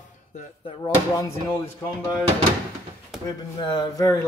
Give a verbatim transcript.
that, that Rob runs in all his combos. We've been uh, very